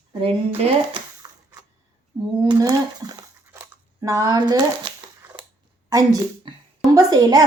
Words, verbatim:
ரெண்டு மூணு நாலு அஞ்சு. ரொம்ப செய்யலை,